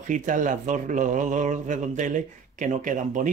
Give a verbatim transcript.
hojitas, las dos, los dos redondeles que no quedan bonitos.